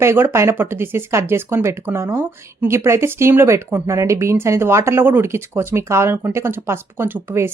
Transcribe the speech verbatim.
ముప్పై కూడా పైన పొట్టు తీసేసి కట్ చేసుకొని పెట్టుకున్నాను. ఇంక ఇప్పుడైతే స్టీమ్లో పెట్టుకుంటున్నానండి. బీన్స్ అనేది వాటర్లో కూడా ఉడికించుకోవచ్చు. మీకు కావాలనుకుంటే కొంచెం పసుపు కొంచెం ఉప్పు వేసి